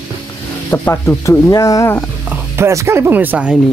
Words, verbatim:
Tempat duduknya banyak sekali pemirsa ini.